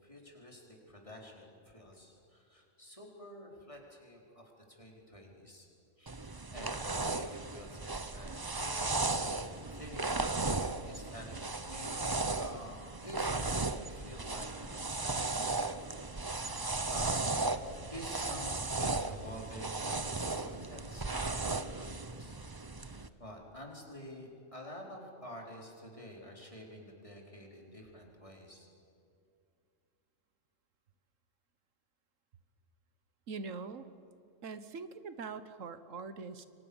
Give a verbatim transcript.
Futuristic production feels super reflective of the twenty twenties. And it feels exciting. The aesthetic um, feels like uh, this is evolving but honestly, a lot of artists today are shaping the decade in different ways. You know, uh, thinking about how artists